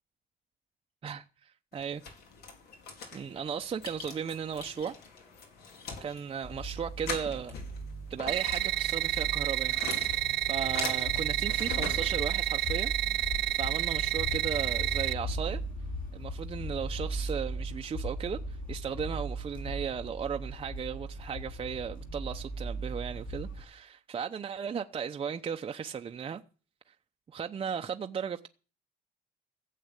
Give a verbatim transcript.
ايوه. م، انا اصلا كانوا طالبين مننا مشروع. كان مشروع كده، تبقى اي حاجه بتستخدم فيها كهرباء يعني. فكنا تيم فيه خمستاشر واحد حرفيا. فعملنا مشروع كده زي عصايه. المفروض ان لو شخص مش بيشوف او كده يستخدمها، ومفروض ان هي لو قرب من حاجه يخبط في حاجه فهي بتطلع صوت تنبهه يعني وكده. فقعدنا نعملها بتاع اسبوعين كده، في الاخر سلمناها وخدنا خدنا الدرجه.